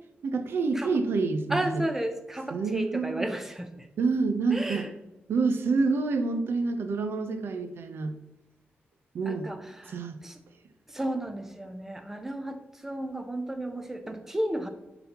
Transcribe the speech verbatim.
なんかテイ、テイプリーズみたあ、いな。そうです。カップテイとか言われますごい。すよね。うん、なんか、うわ、すごい、本当になんかドラマの世界みたいな。なんか、もう、ザっしていう。そうなんですよね。あの発音が本当に面白い。でも T の発